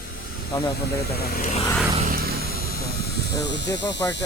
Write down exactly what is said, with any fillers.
আমি আপনাদেরকে দেখাবো যে কোনো কয়েকটা